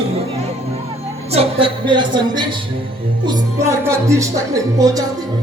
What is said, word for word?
जब तक मेरा संदेश उस द्वारकाधीश तक नहीं पहुंचाती